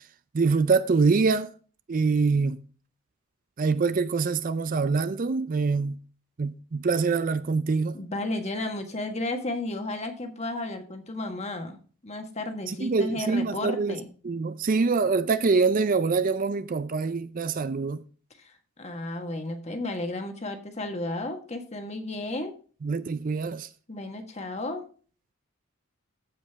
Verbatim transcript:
Disfruta tu día y ahí cualquier cosa estamos hablando. Eh, un placer hablar contigo. Vale, Jonah, muchas gracias y ojalá que puedas hablar con tu mamá más Sí, tardecito pues, ese sí, más tarde les reporte. digo. Sí, ahorita que lleguen de mi abuela llamo a mi papá y la saludo. Ah, bueno, pues me alegra mucho haberte saludado, que estés muy bien. Le te cuidas. Bueno, chao.